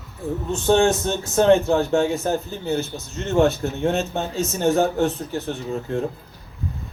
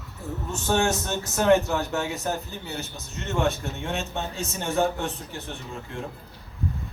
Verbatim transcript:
Uluslararası Kısa Metraj Belgesel Film Yarışması Jüri Başkanı Yönetmen Esin Öztürk'e sözü bırakıyorum.